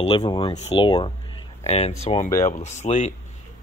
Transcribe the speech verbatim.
living room floor, and so I'm gonna be able to sleep